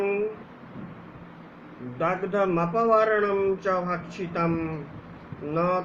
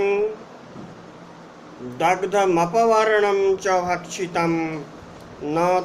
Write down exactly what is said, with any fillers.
दग्धमपवर्णं च भक्षितं न